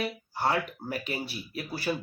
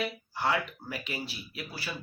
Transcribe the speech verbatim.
heart McKenzie, ये question